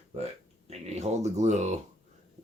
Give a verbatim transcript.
But and you hold the glue